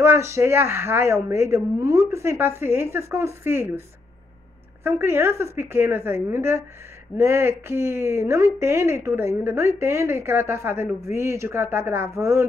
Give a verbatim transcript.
Eu achei a Ray Almeida muito sem paciências com os filhos. São crianças pequenas ainda, né, que não entendem tudo ainda, não entendem que ela está fazendo vídeo, que ela está gravando.